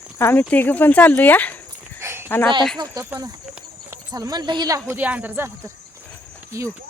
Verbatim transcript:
आम्ही तिघं पण चाललूया आणि आता पण चल म्हणलं हिला हो दे अंधार झाला तर येऊ